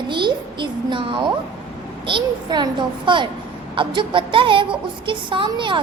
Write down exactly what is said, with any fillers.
Leaf is now in front of her. अब जो पत्ता है वो उसके सामने आ